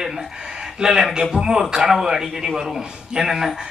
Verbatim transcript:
என்ன இல்லை இல்லை எனக்கு எப்பவுமே ஒரு கனவு அடிக்கடி வரும். என்னென்ன